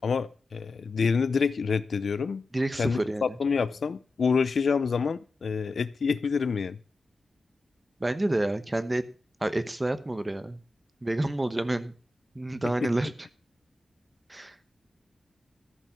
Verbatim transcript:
Ama e, diğerini direkt reddediyorum. Direkt sıfır Kendim yani. hesaplama yapsam uğraşacağım zaman e, et yiyebilirim yani. Bence de ya. Kendi et, Abi etsiz hayat mı olur ya? Vegan mı olacağım hem? Daha neler?